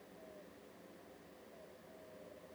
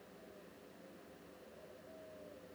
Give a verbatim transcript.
(no speech)